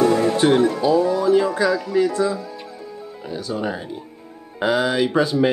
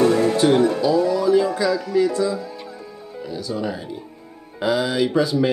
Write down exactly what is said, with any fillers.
You turn on your calculator. That's alrighty. Uh, you press menu.